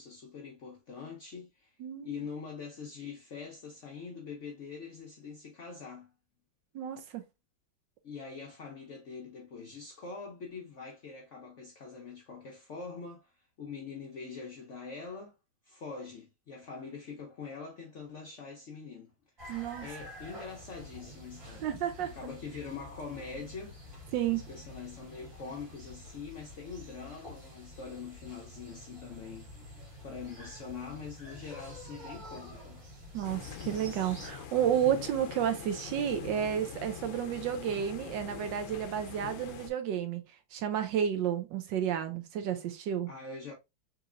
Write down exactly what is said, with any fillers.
super importante, e Hum, numa dessas de festa, saindo, bebedeira, eles decidem se casar. nossa. E aí a família dele depois descobre, vai querer acabar com esse casamento de qualquer forma. O menino, em vez de ajudar ela, foge. E a família fica com ela tentando achar esse menino. Nossa. É engraçadíssima a história. Acaba que vira uma comédia. Os Sim. personagens são meio cômicos assim, mas tem um drama, uma história no finalzinho assim também para emocionar, mas no geral assim bem cômica. Nossa, que legal. O, o último que eu assisti é, é sobre um videogame. É, na verdade, ele é baseado no videogame. Chama Halo, um seriado. Você já assistiu? Ah, eu já.